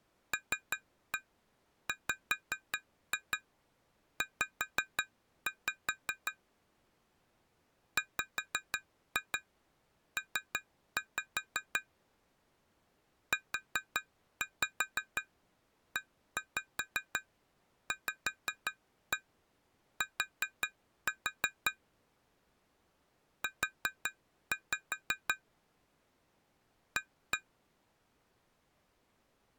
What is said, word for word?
(no speech)